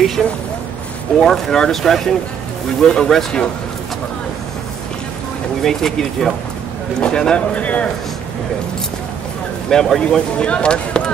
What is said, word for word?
or, at our discretion, we will arrest you, and we may take you to jail. Do you understand that? Okay. Ma'am, are you going to leave the park?